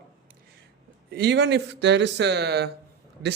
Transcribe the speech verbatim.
Even if there is a